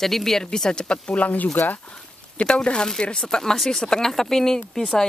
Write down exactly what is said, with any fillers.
Jadi biar bisa cepat pulang juga. Kita udah hampir set masih setengah, tapi ini bisa